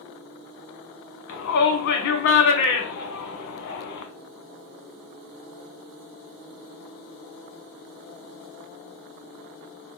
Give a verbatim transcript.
Oh, the humanities!